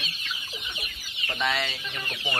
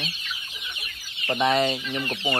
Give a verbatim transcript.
bên đây nhung cục